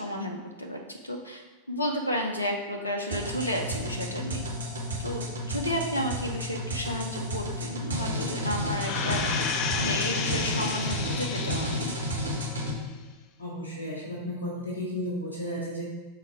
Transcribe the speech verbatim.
সমাধান করতে পারছি। তো বলতে পারেন যে এক প্রকার আসলে ঝুলে আছে বিষয়টা নিয়ে। তো যদি আপনি আমাকে এই বিষয়ে একটু সাহায্য করতেন, হয়তো আমার একটা এই বিষয়ে সমাধান খুঁজে পেতে পারতাম। অবশ্যই আসলে আপনার কথা থেকেই কিন্তু বোঝা যাচ্ছে যে